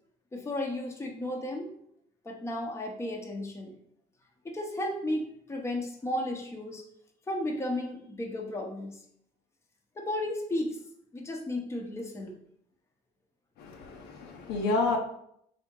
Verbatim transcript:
Before I used to ignore them, but now I pay attention. It has helped me prevent small issues from becoming bigger problems. The body speaks, we just need to listen. Yeah,